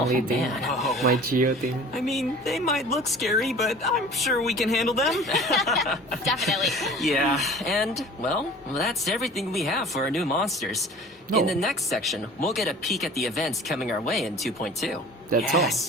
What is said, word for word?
only thing. Oh. My Geo thing. I mean, they might look scary, but I'm sure we can handle them. Definitely. Yeah, and, well, that's everything we have for our new monsters. No. In the next section, we'll get a peek at the events coming our way in two point two. That's yes.